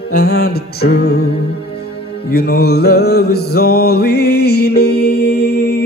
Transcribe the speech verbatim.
and the truth. You know love is all we need.